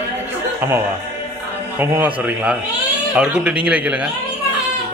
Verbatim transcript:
ஆமாவா? கன்ஃபார்மாக சொல்கிறீங்களா? அவர் கூப்பிட்டு நீங்களே கேளுங்க.